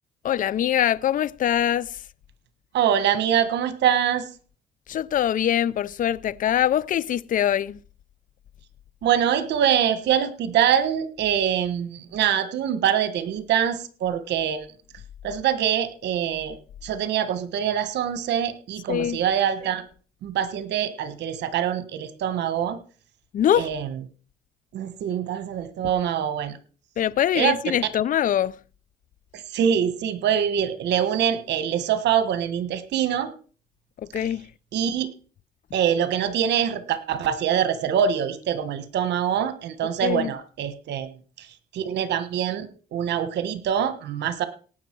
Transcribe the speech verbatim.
Hola amiga, ¿cómo estás? Hola amiga, ¿cómo estás? Yo todo bien, por suerte acá. ¿Vos qué hiciste hoy? Bueno, hoy tuve, fui al hospital, eh, nada, tuve un par de temitas porque resulta que eh, yo tenía consultorio a las once y como se Sí. iba de alta un paciente al que le sacaron el estómago, No, eh, sí, un cáncer de estómago, bueno, pero puede vivir era, sin estómago. sí, sí, puede vivir, le unen el esófago con el intestino. Ok. Y eh, lo que no tiene es capacidad de reservorio, ¿viste? Como el estómago. Ok. Entonces, bueno, este, tiene también un agujerito más